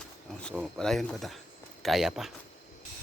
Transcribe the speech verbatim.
So padayon pa ta, kaya pa.